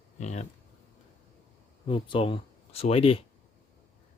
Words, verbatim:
นี่ครับรูปทรงสวยดี